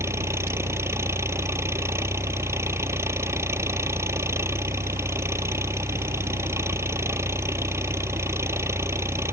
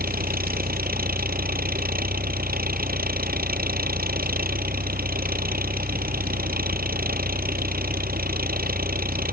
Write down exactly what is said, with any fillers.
(no speech)